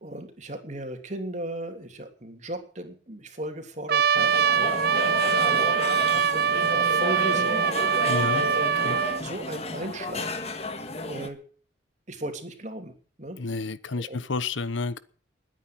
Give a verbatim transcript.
Und ich habe mehrere Kinder, ich habe 'n Job, der mich voll gefordert hat. War voll Ja, okay. und so ein Einschlag, äh, ich wollte es nicht glauben, ne? Ne, kann ich mir vorstellen, ne?